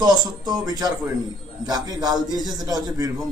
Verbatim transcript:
সত্য অসত্য বিচার করে নিই। যাকে গাল দিয়েছে সেটা হচ্ছে বীরভূম